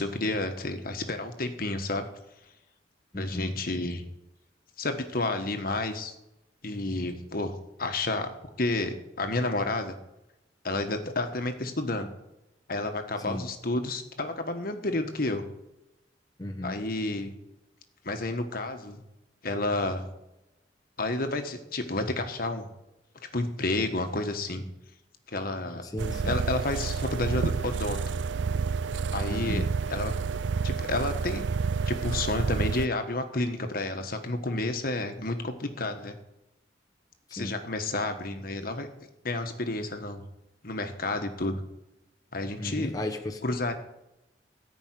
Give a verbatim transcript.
Eu queria, sei lá, esperar um tempinho, sabe? Pra gente se habituar ali mais e, pô, achar. Porque a minha namorada, ela ainda tá- ela também tá estudando. Aí ela vai acabar os Sim. estudos, ela vai acabar no mesmo período que eu. Uhum. Aí, mas aí no caso, ela, ela ainda vai, ter- tipo, vai ter que achar um, tipo, um emprego, uma coisa assim. Que ela, Sim, sim. ela, ela faz faculdade de odonto. Aí ela, tipo, ela tem, tipo, o sonho também de abrir uma clínica pra ela, só que no começo é muito complicado, né? Você já Sim. começar abrindo aí, ela vai ganhar uma experiência no, no mercado e tudo. Aí a Uhum. gente Aí, tipo assim. cruzar.